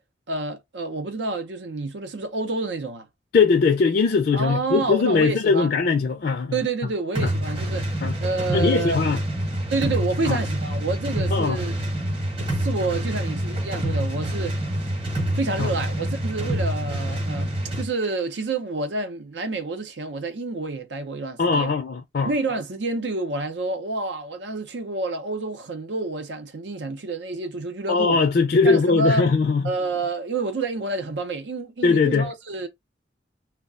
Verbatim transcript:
呃呃，我不知道，就是你说的是不是欧洲的那种啊？对对对，就英式足球的，不不哦，是那我美式这种也喜欢。橄榄球啊啊啊对对对对，我也喜欢，就是啊！你也喜欢呃，啊？对对对，我非常喜欢，我这个是哦是我就像你是一样说的，我是非常热爱，我甚至为了呃，就是其实我在来美国之前，我在英国也待过一段哦时间，哦哦哦那段时间对于我来说，哇，我当时去过了欧洲很多我想曾经想去的那些足球俱乐部，哦，这俱像乐部的，什么呃，因为我住在英国，那就很方便，英英对对对英超是。